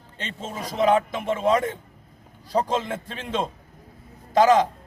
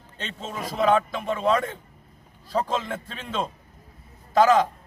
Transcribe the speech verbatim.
এই পৌরসভার আট নম্বর ওয়ার্ডের সকল নেতৃবৃন্দ তারা